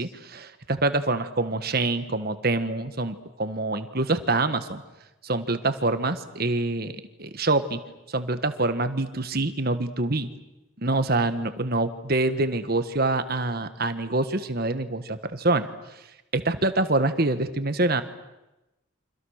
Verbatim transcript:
Estas plataformas como Shein, como Temu, son, como incluso hasta Amazon, son plataformas, eh, Shopee, son plataformas B dos C y no B dos B, ¿no? O sea, no, no de, de negocio a, a, a negocio, sino de negocio a persona. Estas plataformas que yo te estoy mencionando